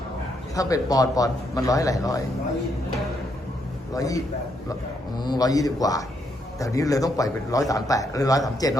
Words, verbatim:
ถ้าเป็นปอนด์ปอนด์มันร้อยหลายร้อยร้อยยี่ร้อยยี่สิบกว่าแต่นี้เลยต้องปล่อยเป็นร้อยสามแปดหรือร้อยสามเจ็ด